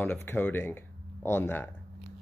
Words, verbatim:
of coating on that.